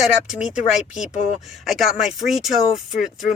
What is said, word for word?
set up to meet the right people. I got my free tow for, through